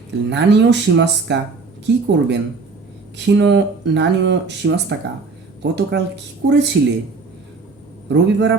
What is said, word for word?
নানিও শিমাস্কা, কি করবেন? খিনো নানিও শিমাস্তাকা, গতকাল কি করেছিলে? রবিবার